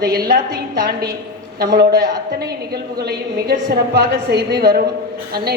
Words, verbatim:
இதை எல்லாத்தையும் தாண்டி நம்மளோட அத்தனை நிகழ்வுகளையும் மிக சிறப்பாக செய்து வரும் அன்னை